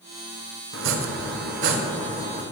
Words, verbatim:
(no speech)